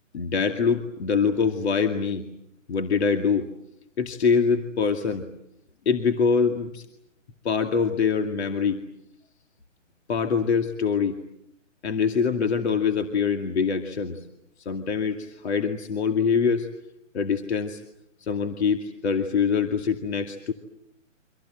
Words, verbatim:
That look, the look of why me, what did I do, it stays with person. It becomes part of their memory, part of their story. And racism doesn't always appear in big actions. Sometimes it's hide in small behaviors, the distance someone keeps, the refusal to sit next to